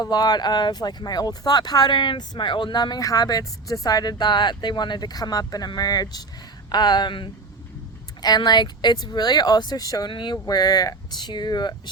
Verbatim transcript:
A lot of like my old thought patterns, my old numbing habits decided that they wanted to come up and emerge. Um, and like it's really also shown me where to